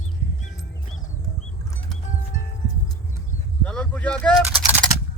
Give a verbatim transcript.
जलालपुर जाके